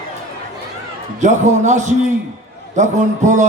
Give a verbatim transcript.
যখন আসি তখন প্রলয়